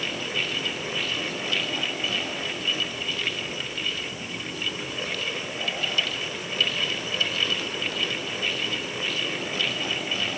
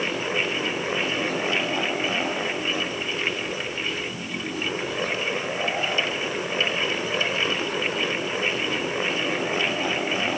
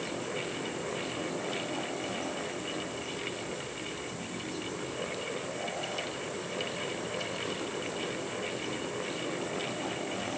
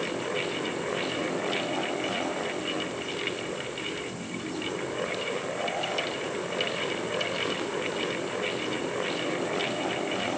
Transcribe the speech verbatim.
(no speech)